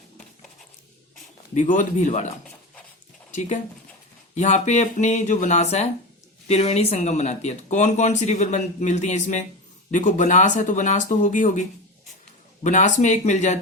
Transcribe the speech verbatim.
बिगोद भीलवाड़ा। ठीक है, यहाँ पे अपनी जो बनास है त्रिवेणी संगम बनाती है। तो कौन कौन सी रिवर मिलती है इसमें? देखो बनास है तो बनास तो होगी होगी बनास में एक मिल जाती